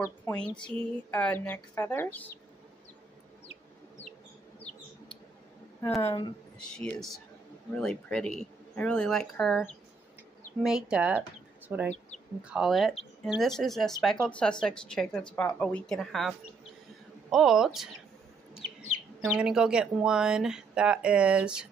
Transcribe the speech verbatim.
or pointy uh, neck feathers. Um, she is really pretty. I really like her makeup. That's what I can call it. And this is a speckled Sussex chick that's about a week and a half old. I'm going to go get one that is